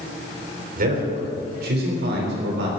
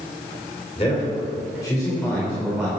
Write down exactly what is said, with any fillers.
Der? Choosing clients or bot?